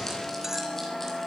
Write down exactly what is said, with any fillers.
(no speech)